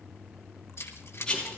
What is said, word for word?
(no speech)